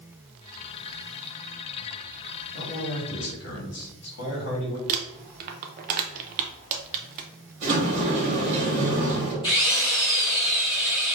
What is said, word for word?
After this occurrence, Squire Hardy would